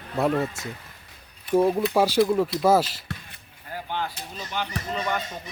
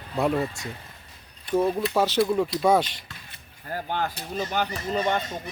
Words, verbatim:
ভালো হচ্ছে। তো ওগুলো পার্শ্বগুলো কি বাঁশ? হ্যাঁ বাঁশ, এগুলো বাঁশ, ওগুলো বাঁশ।